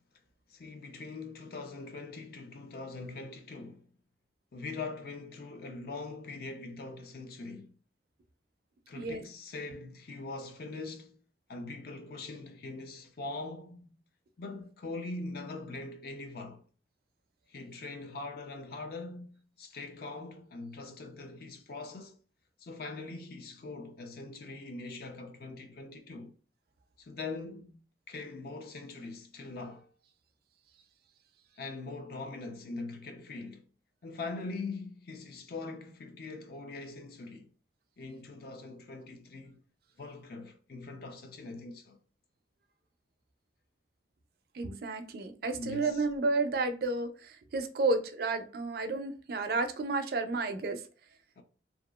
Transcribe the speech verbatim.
See, between two thousand twenty to two thousand twenty-two, Virat went through a long period without a century. Critics Yes. said he was finished and people questioned his form. But Kohli never blamed anyone. He trained harder and harder, stayed calm and trusted the, his process. So finally he scored a century in Asia Cup twenty twenty-two. So then came more centuries till now and more dominance in the cricket field. And finally, his historic fiftieth O D I century in two thousand twenty-three World Cup in front of Sachin, I think so. Exactly. I still Yes. remember that uh, his coach, Raj, uh, I don't, yeah, Rajkumar Sharma, I guess.